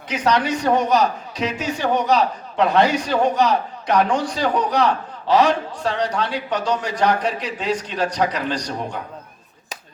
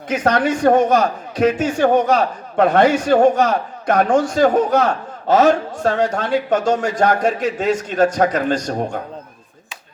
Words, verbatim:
किसानी से होगा, खेती से होगा, पढ़ाई से होगा, कानून से होगा और संवैधानिक पदों में जाकर के देश की रक्षा करने से होगा।